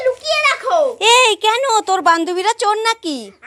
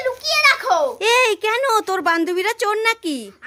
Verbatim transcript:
লুকিয়ে রাখো। এই কেন, তোর বান্ধবীরা চোর নাকি?